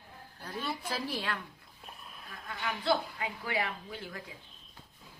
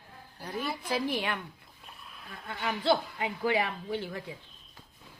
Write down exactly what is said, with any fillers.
રીત છે નહીં આમ આમ જો આને કોળે આમ ઓલી હોતે